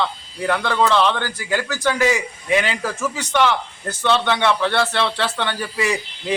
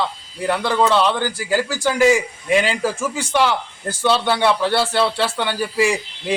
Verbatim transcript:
మీరందరూ కూడా ఆదరించి గెలిపించండి, నేనేంటో చూపిస్తా, నిస్వార్థంగా ప్రజాసేవ చేస్తానని చెప్పి మీ